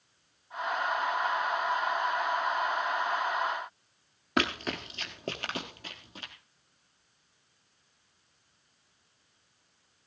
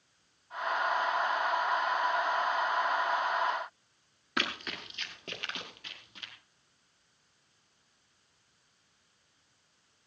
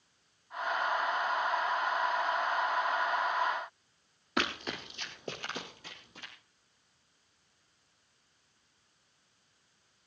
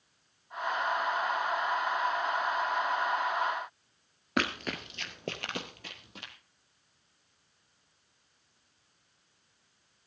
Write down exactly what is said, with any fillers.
(no speech)